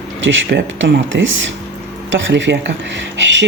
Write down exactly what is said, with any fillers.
تيشباب طماطيس بقى خلي فيها هكا حشي